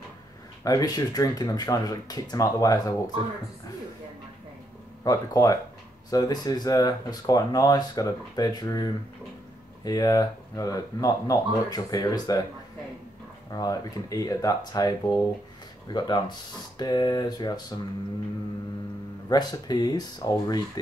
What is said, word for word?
Maybe she was drinking them, she kind of just like kicked him out of the way as I walked in. Right, be quiet. So this is uh, it's quite nice. Got a bedroom here. Got a not not much up here, is there? Right, we can eat at that table. We got downstairs. We have some recipes. I'll read these.